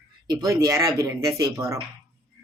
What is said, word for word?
இப்போ இந்த எறா பிரியாணி தான் செய்ய போகிறோம்.